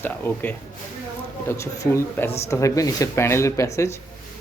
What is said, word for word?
ওকে, এটা হচ্ছে ফুল প্যাসেজটা থাকবে, নিচের প্যানেলের প্যাসেজ।